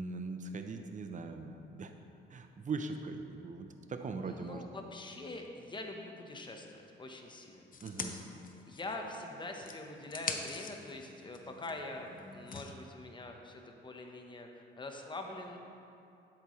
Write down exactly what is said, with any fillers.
Н сходить, не знаю, вышивкой. Вот в таком роде, Ну, может. вообще, я люблю путешествовать очень сильно. Мгм. Я всегда себе выделяю время, то есть, э, пока я, м, может быть, у меня всё так более-менее расслаблен